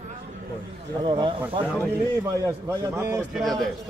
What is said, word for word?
Allora, fatto di lì, vai a, vai a destra.